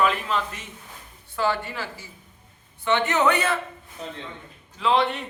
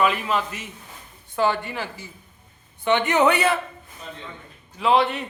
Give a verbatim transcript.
ਕਾਲੀ ਮਾਦੀ ਸਾਜੀ ਨਾ ਕੀ ਸਾਜੀ ਉਹੀ ਆ लो जी